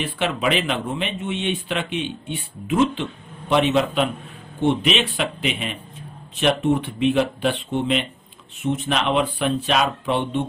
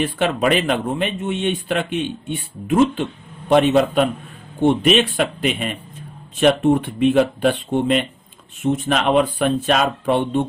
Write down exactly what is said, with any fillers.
विशेषकर बड़े नगरों में जो ये इस तरह की इस द्रुत परिवर्तन को देख सकते हैं। चतुर्थ विगत दशकों में सूचना और संचार प्रौद्योगिकी